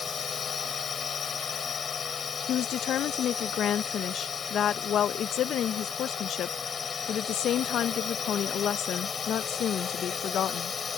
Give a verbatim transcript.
He was determined to make a grand finish that, while exhibiting his horsemanship, would at the same time give the pony a lesson not soon to be forgotten.